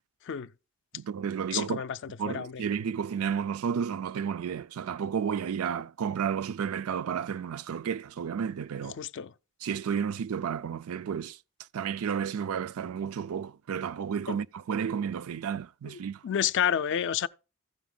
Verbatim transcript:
Hmm. Entonces lo digo Sí, porque comen bastante fuera, por- si hombre. bien que cocinemos nosotros, no, no tengo ni idea. O sea, tampoco voy a ir a comprar algo al supermercado para hacerme unas croquetas, obviamente, pero Justo. si estoy en un sitio para conocer, pues también quiero ver si me voy a gastar mucho o poco, pero tampoco ir comiendo fuera y comiendo fritanga, ¿me explico? No es caro, ¿eh? O sea,